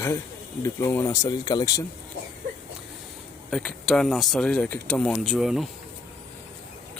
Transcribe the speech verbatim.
diploma নার্সারির collection, এক একটা নার্সারির এক একটা মন জুড়ানো